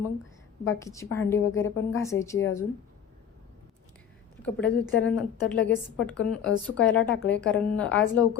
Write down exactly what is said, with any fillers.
मग बाकीची भांडी वगैरे पण घासायची अजून. कपडे धुतल्यानंतर लगेच पटकन सुकायला टाकले, कारण आज लवकर